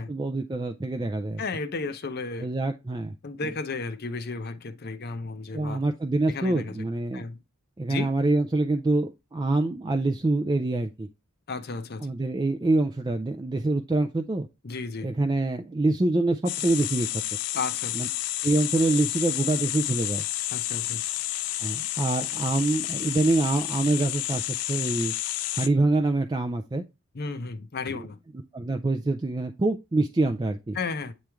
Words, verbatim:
অভিজ্ঞতা থেকে দেখা যায় হ্যাঁ, আরকি। এটাই আসলে তো যাক হ্যাঁ। দেখা যায় আরকি বেশিরভাগ ক্ষেত্রেই গ্রামগঞ্জে তো বা আমার তো এখানেই দিনাজপুর দেখা যায়। মানে হ্যাঁ। জি? এখানে আমার এই অঞ্চলে কিন্তু আম আর লিচু এরিয়া আরকি। আচ্ছা, আচ্ছা, আচ্ছা। আমাদের এই, এই অংশটা দে দেশের উত্তরাংশ তো। জি, জি। এখানে লিচুর জন্য সবথেকে বেশি বিখ্যাত। আচ্ছা, আচ্ছা। মানে এই অঞ্চলের লিচুটা গোটা দেশেই চলে যায়। আচ্ছা, আচ্ছা। হ্যাঁ, আর আম ইদানিং আ আমের গাছের চাষ হচ্ছে এই হাড়িভাঙ্গা নামে একটা আম আছে। হুম, হুম। হাড়িভাঙা। আপনার পরিচিত কিনা খুব মিষ্টি আমটা আরকি। হ্যাঁ, হ্যাঁ।